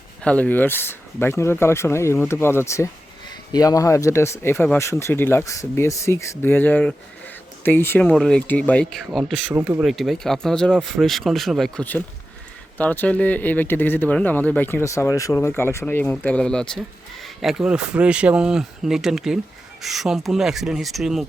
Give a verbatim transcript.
Hello viewers, bike motor কালেকশনে এর মধ্যে পাওয়া যাচ্ছে Yamaha FZS F I version three deluxe BS six দুই হাজার তেইশের মডেলের একটি বাইক, অনটেস্ট শোরুম পেপারের একটি বাইক। আপনারা যারা ফ্রেশ কন্ডিশনের বাইক খুঁজছেন তারা চাইলে এই বাইকটি দেখে যেতে পারেন। আমাদের বাইক মোটর সাভারের শোরুমের কালেকশনে এই মুহূর্তে অ্যাভেলেবেল আছে। একেবারে ফ্রেশ এবং নিট অ্যান্ড ক্লিন, সম্পূর্ণ অ্যাক্সিডেন্ট হিস্ট্রি মুক্ত